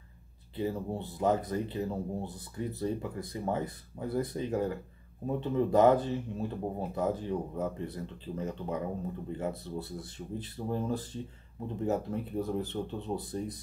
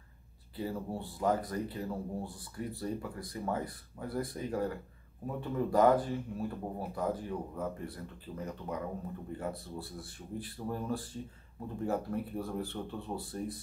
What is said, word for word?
querendo alguns likes aí, querendo alguns inscritos aí para crescer mais. Mas é isso aí, galera. Com muita humildade e muita boa vontade, eu apresento aqui o Mega Tubarão. Muito obrigado se vocês assistiram o vídeo. Se não assistir, muito obrigado também. Que Deus abençoe a todos vocês.